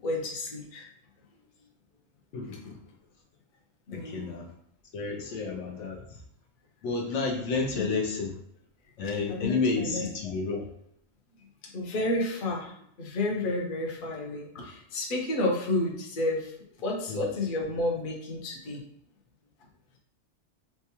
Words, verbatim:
went to sleep. Okay, now. Sorry, sorry about that. But now you've learned your lesson. Uh, I've learned anyway, my it's it lesson. will run. Very far, very, very, very far away. Speaking of food, Zef, what's what is your mom making today?